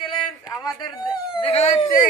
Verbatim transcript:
আমাদের দেখা যাচ্ছে